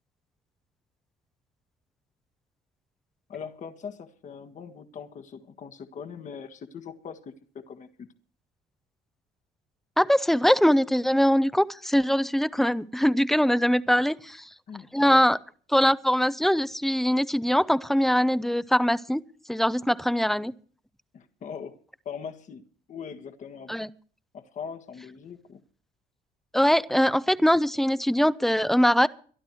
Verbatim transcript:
Alors comme ça, ça fait un bon bout de temps que se- qu'on se connaît, mais je sais toujours pas ce que tu fais comme étude. Ah bah c'est vrai, je m'en étais jamais rendu compte. C'est le genre de sujet qu'on a- duquel on n'a jamais parlé. Ouais. Bien, pour l'information, je suis une étudiante en première année de pharmacie. C'est genre juste ma première année. Oh, pharmacie. Où exactement? Ouais. En France, en Belgique ou... Ouais, euh, en fait, non, je suis une étudiante euh, au Maroc.